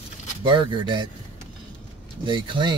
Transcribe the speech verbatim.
burger that they claim